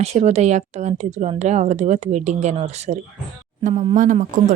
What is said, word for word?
ಆಶೀರ್ವಾದ ಯಾಕೆ ತಗೊಂತಿದ್ರು ಅಂದರೆ ಅವ್ರದ್ದು ಇವತ್ತು ವೆಡ್ಡಿಂಗ್ ಆ್ಯನಿವರ್ಸರಿ. ನಮ್ಮಮ್ಮ ನಮ್ಮ ಅಕ್ಕಂಗೆ